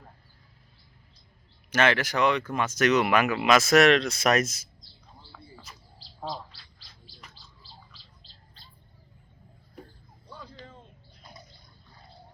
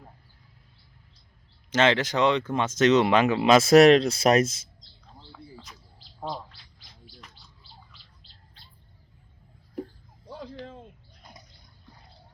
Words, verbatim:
না এটা স্বাভাবিক, মাছ চাইব, মাছের সাইজ